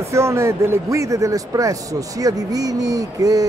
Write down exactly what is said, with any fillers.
Delle guide dell'Espresso, sia di vini che